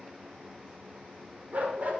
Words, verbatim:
(no speech)